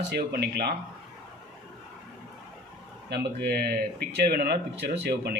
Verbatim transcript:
Save பண்ணிக்கலாம். நமக்கு picture வேணும்னா பிக்சரும் சேவ் பண்ணிக்கலாம்.